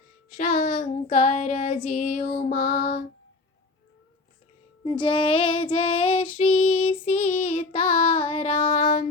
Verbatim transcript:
Shankarji Uma. Jai Jai Shri Sitaram.